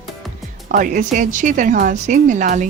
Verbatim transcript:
और इसे अच्छी तरह से मिला लें।